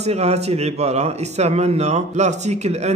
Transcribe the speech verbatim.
صيغة هذه العبارة استعملنا لارتيكل